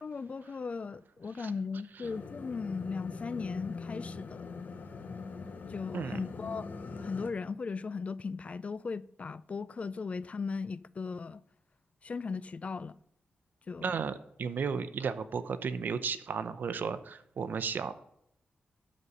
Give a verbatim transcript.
中国播客我感觉是近两三年开始的，就很嗯多很多人或者说很多品牌都会把播客作为他们一个宣传的渠道了。就那有没有一两个播客对你们有启发呢？或者说我们想